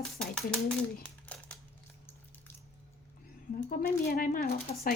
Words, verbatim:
ใส่ไปเลยแล้วก็ไม่มีอะไรมากเราก็ใส่